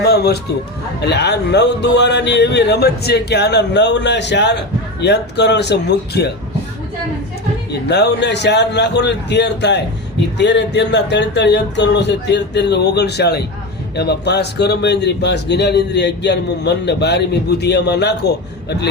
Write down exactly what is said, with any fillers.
વસ્તુ એટલે આ નવ દ્વારાની એવી રમત છે કે આના નવના ચાર યંત્રકરણ છે મુખ્ય. એ નવ ને ચાર નાખો ને તેર થાય. એ તેરે તેરના ત્રણ ત્રણ યંત્રકરણો છે. તેર તેર ઓગણચાળીસ. એમાં પાંચ કર્મેન્દ્રિય, પાંચ જ્ઞાનેન્દ્રિય, અગિયારમું મન ને બારમી બુદ્ધિ એમાં નાખો એટલે